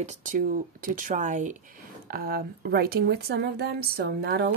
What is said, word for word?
to to try um, writing with some of them, so not all